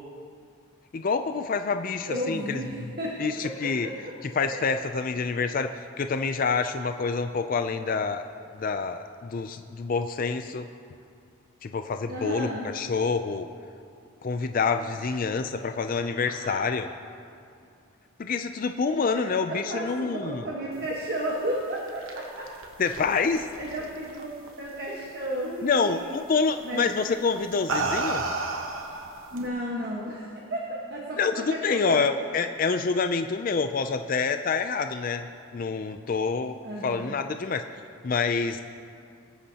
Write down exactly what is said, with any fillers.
Igual o povo faz pra bicho, Eu assim, aqueles vi. bicho que, que faz festa também de aniversário, que eu também já acho uma coisa um pouco além da, da, dos- do bom senso. Tipo, fazer bolo pro Aham. cachorro, convidar a vizinhança pra fazer um aniversário. Porque isso é tudo pro humano, né? O Eu bicho faço bolo não. pra minha cachorro. Você faz? Eu já fiz bolo pro meu cachorro. Não, o bolo. Mas Mas você convida os vizinhos? não, não. É só pro Não, meu tudo bem, ó. cachorro. É, é um julgamento meu. Eu posso até estar errado, né? Não tô falando Aham. nada demais. Mas